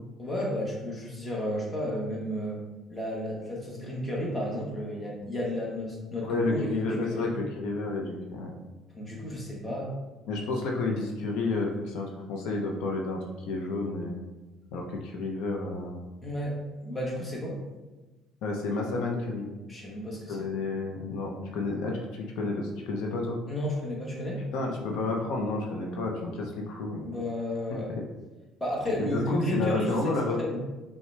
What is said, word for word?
Ouais, bah, tu peux choisir, heu, je sais pas, heu, même, heu, la la la sauce green curry par exemple, heu, il y a il y a de la noce noix de Ouais, le coco et il y a curry du ouais, c'est vrai curry. que le curry vert est du coup, ouais. Donc du coup, je sais pas. Mais je pense là, quand ils disent curry, heu, vu que c'est un truc français, ils doivent parler d'un truc qui est jaune, mais alors que curry vert, heu, Ouais, bah, du coup, c'est quoi? heu, c'est massaman curry. Je sais même pas ce que c'est. Heu, non, tu connais ah tu tu tu connais tu connaissais pas toi? Non, je connais pas, tu connais? Putain, tu peux pas m'apprendre, non, je connais pas, tu me casses les couilles. Bah bah, après Mais ça le se le trouve, c'est green la curry, c'est je sais vraiment que la c'est re très bon.